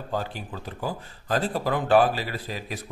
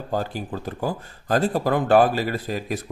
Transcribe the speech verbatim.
Parking கொடுத்துருக்கோம். அதுக்கப்புறம் talk லெக்கட் staircase